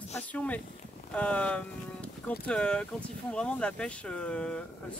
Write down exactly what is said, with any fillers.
mais euh, quand, euh, quand ils font vraiment de la pêche euh,